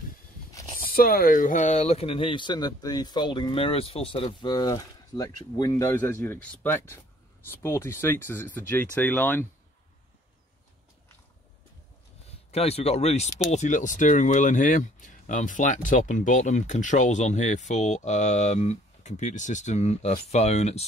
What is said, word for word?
So uh, looking in here, you've seen the, the folding mirrors, full set of uh, electric windows as you'd expect, sporty seats as it's the G T line. Okay, so we've got a really sporty little steering wheel in here, um, flat top and bottom, controls on here for um, computer system, uh, phone,